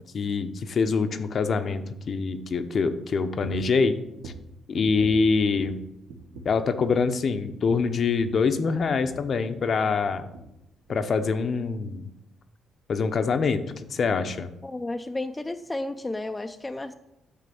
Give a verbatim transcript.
que, que fez o último casamento que, que, que, eu, que eu planejei. E ela tá cobrando, assim, em torno de dois mil reais também para para fazer um, fazer um casamento. O que que você acha? Eu acho bem interessante, né? Eu acho que é mais